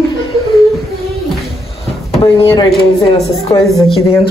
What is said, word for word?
Banheiro organizando essas coisas aqui dentro.